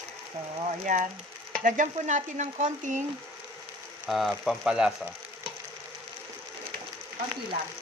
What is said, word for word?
So, ayan. Lagyan po natin ng konting uh, pampalasa. Konti lang.